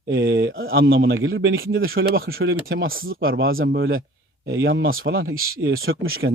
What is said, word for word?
e, anlamına gelir. Benimkinde de şöyle bakın, şöyle bir temassızlık var. Bazen böyle e, yanmaz falan. Hiç, e, sökmüşken